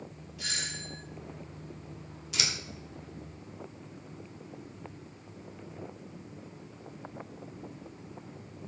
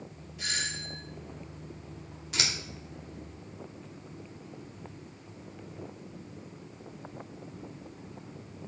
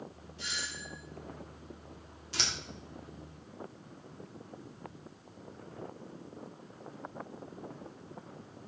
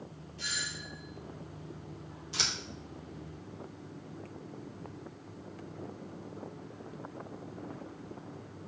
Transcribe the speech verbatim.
(no speech)